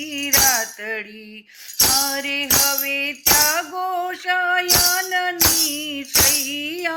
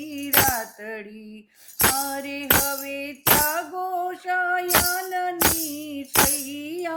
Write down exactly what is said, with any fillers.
રાતડી. અરે હવે ત્યાગો શયનની શૈયા